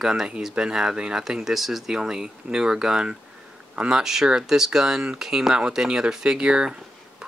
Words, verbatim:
gun that he's been having. I think this is the only newer gun. I'm not sure if this gun came out with any other figure.